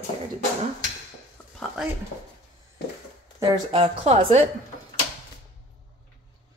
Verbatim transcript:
Here, I did that one. Pot light. There's a closet.